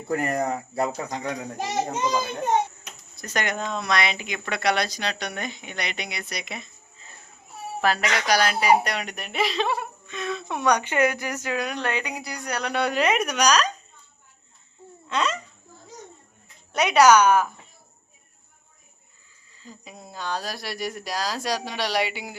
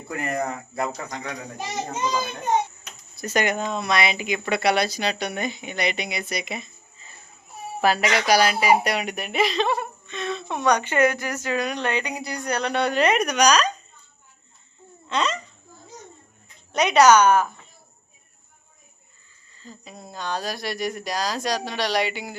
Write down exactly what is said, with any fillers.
చూసా కదా మా ఇంటికి ఇప్పుడు కళ వచ్చినట్టుంది ఈ లైటింగ్ వేసాకే. పండగ కళ అంటే ఎంతే ఉండిద్దండి. మా అక్షయ చూసి చూడండి లైటింగ్ చూసి ఎలా నవ్వుతుందా. లైటా ఆదర్శ చేసి డ్యాన్స్ చేస్తున్నాడు లైటింగ్